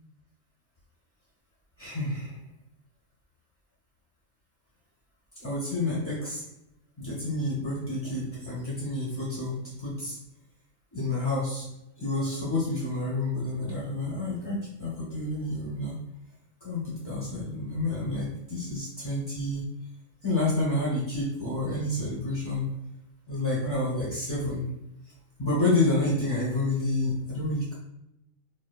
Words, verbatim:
I would say my ex getting me a birthday cake and getting me a photo to put in my house. It was supposed to be for my room, but then my dad was like, ah, you can't keep that photo in your room now. Come and put it outside. And I mean, I'm like, this is twenty. I think last time I had a cake or any celebration was like when I was like seven. But birthdays are not anything I even really, I don't really